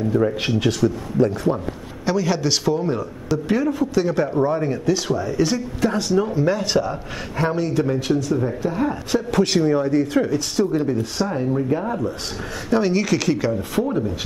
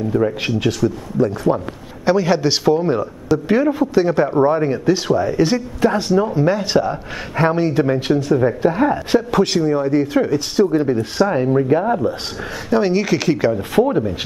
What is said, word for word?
direction just with length one. And we had this formula. The beautiful thing about writing it this way is it does not matter how many dimensions the vector has. So pushing the idea through, it's still going to be the same regardless. I mean, you could keep going to four dimensions.